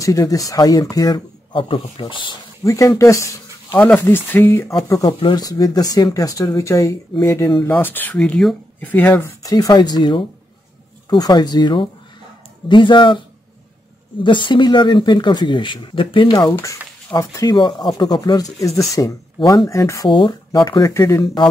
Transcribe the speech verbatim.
Consider this high ampere optocouplers. We can test all of these three optocouplers with the same tester which I made in last video. If we have three fifty, two fifty, these are the similar in pin configuration. The pin out of three optocouplers is the same. one and four not connected in all